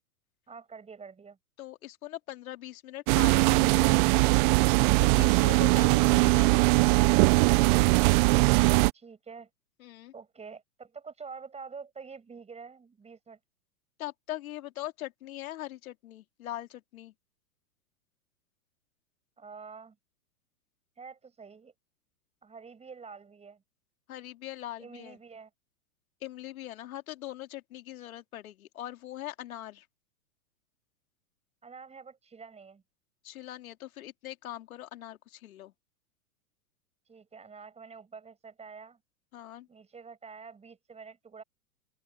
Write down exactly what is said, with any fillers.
हाँ कर दिया कर दिया। तो इसको ना पंद्रह बीस मिनट ठीक है। हम्म ओके, तब तक कुछ और बता दो, तब तक ये भीग रहा है बीस मिनट। तब तक ये बताओ, चटनी है? हरी चटनी, लाल चटनी? आ, है तो सही, हरी भी है लाल भी है। हरी भी है लाल भी इमली है। भी है। इमली भी है ना? हाँ, तो दोनों चटनी की जरूरत पड़ेगी। और वो है अनार। अनार है बट छिला नहीं है। छिला नहीं है? तो फिर इतने काम करो, अनार को छील लो। ठीक है, अनार का मैंने ऊपर का हिस्सा हटाया, हाँ। नीचे का हटाया, बीच से मैंने टुकड़ा